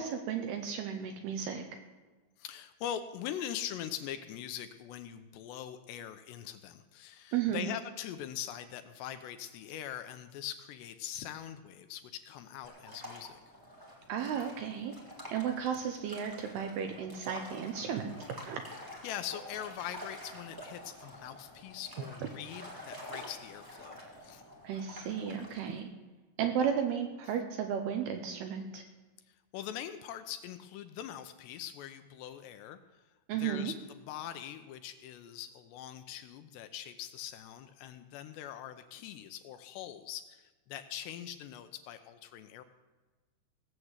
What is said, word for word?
does a wind instrument make music? Well, wind instruments make music when you blow air into them. They have a tube inside that vibrates the air, and this creates sound waves which come out as music. Ah, okay. And what causes the air to vibrate inside the instrument? Yeah, so air vibrates when it hits a mouthpiece or a reed that breaks the airflow. I see, okay. And what are the main parts of a wind instrument? Well, the main parts include the mouthpiece, where you blow air. There's the Mm-hmm. body, which is a long tube that shapes the sound. And then there are the keys or hulls that change the notes by altering air.